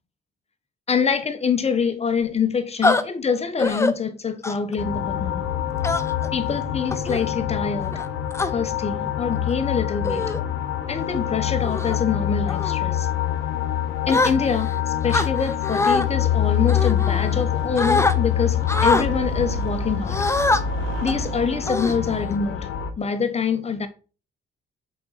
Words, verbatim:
Unlike an injury or an infection, it doesn't announce itself loudly in the beginning. People feel slightly tired, thirsty, or gain a little weight, and they brush it off as a normal life stress. In India, especially where fatigue is almost a badge of honor because everyone is working hard, these early signals are ignored. By the time a